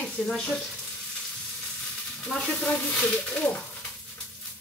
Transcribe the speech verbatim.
Насчет, насчет родителей. О,